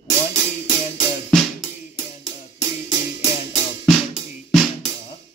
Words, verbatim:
One E and a two E and a three E and a four E and a